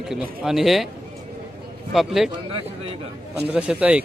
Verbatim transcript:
kilo आणि हे पापलेट पंधराशेचा एक